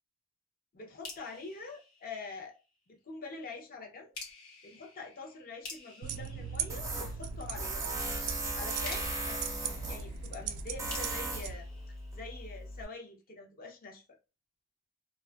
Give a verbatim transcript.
بتحط عليها آه بتكون بال العيش على جنب، بنحط اقطاص العيش المبلول ده من الميه ونحطه عليها علشان يعني تبقى مديه كده زي زي سوائل كده، ما تبقاش ناشفه.